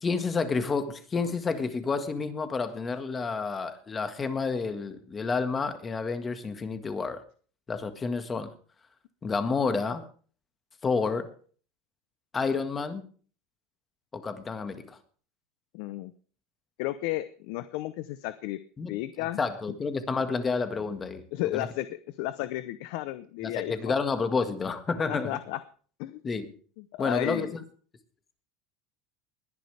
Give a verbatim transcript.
¿Quién se sacrificó, quién se sacrificó a sí mismo para obtener la, la gema del, del alma en Avengers Infinity War? Las opciones son Gamora, Thor, Iron Man o Capitán América. Mm, creo que no es como que se sacrifica. Exacto, creo que está mal planteada la pregunta ahí. La, la sacrificaron, diría La sacrificaron yo. a propósito. Sí. Bueno, Ay. creo que eso